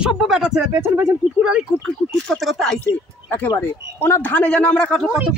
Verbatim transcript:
সভ্য বেটা ছেলে পেছন পেছন কুটকুটারি কুটকুট কুটকুট করতে করতে আইছে একেবারে ওনার ধানে যেন আমরা কত কত